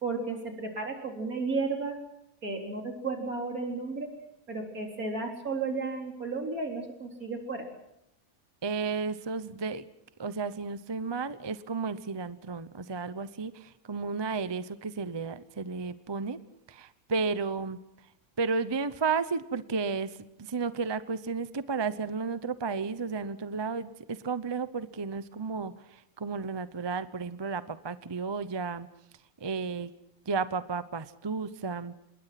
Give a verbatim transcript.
porque se prepara con una hierba que no recuerdo ahora el nombre, pero que se da solo allá en Colombia y no se consigue fuera. Esos de, o sea, si no estoy mal, es como el cilantrón, o sea, algo así, como un aderezo que se le, da- se le pone, pero, pero es bien fácil porque es, sino que la cuestión es que para hacerlo en otro país, o sea, en otro lado, es, es complejo porque no es como, como lo natural, por ejemplo, la papa criolla, eh, lleva papa pastusa,